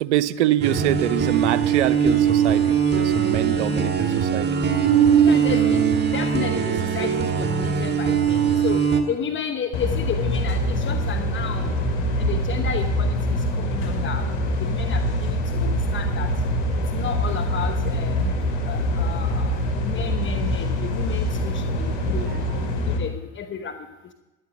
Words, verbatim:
So basically, you say there is a matriarchal society, there's a men dominated society. And there's definitely the society is dominated by men. So the women, they, they see the women as instructs and now, and the gender equality is coming up now. The men are beginning to understand that it's not all about uh, uh, uh, men, men, men. The women too should be included in every ramification.